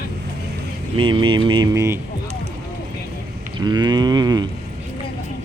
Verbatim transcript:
มีมีมีมีอืม